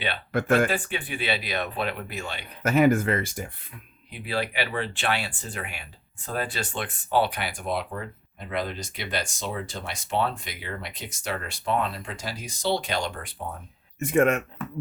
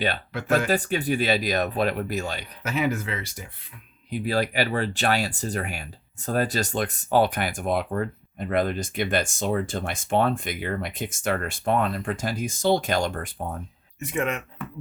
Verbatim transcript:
Yeah, but, the, but this gives you the idea of what it would be like. The hand is very stiff. He'd be like Edward Giant Scissorhand. So that just looks all kinds of awkward. I'd rather just give that sword to my Spawn figure, my Kickstarter Spawn, and pretend he's Soul Calibur Spawn. He's got a